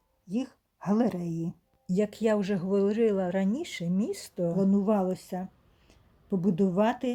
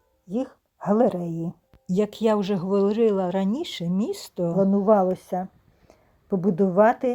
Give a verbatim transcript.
їх галереї. Як я вже говорила раніше, місто планувалося побудувати